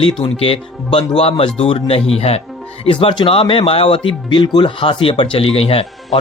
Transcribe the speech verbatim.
दलित उनके बंधुआ मजदूर नहीं है। इस बार चुनाव में मायावती बिल्कुल हाशिए पर चली गई हैं और